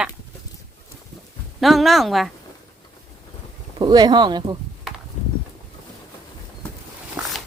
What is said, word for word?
น้องน้องว่ะผู้เอื้อยห้องเลยผู้